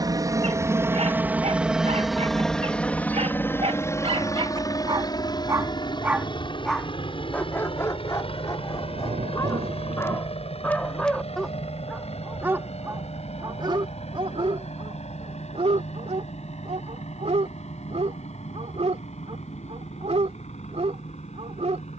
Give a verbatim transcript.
(no speech)